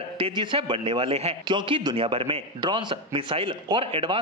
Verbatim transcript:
तेजी से बढ़ने वाले हैं, क्योंकि दुनिया भर में ड्रोन्स, मिसाइल और एडवांस